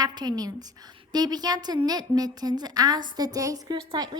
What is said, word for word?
afternoons. They began to knit mittens as the days grew slightly